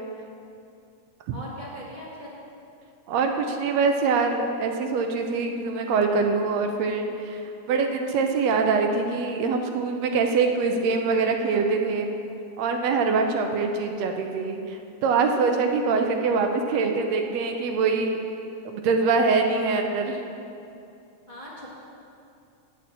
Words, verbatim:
और क्या कर रही है आजकल? और कुछ नहीं, बस यार ऐसी सोची थी कि तुम्हें कॉल कर लूँ। और फिर बड़े दिन से ऐसी याद आ रही थी कि हम स्कूल में कैसे क्विज गेम वगैरह खेलते थे और मैं हर बार चॉकलेट जीत जाती थी। तो आज सोचा कि कॉल करके वापस खेलते, देखते हैं कि वही जज्बा है नहीं है अंदर। हाँ,